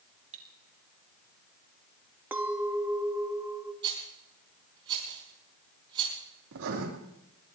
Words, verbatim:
(no speech)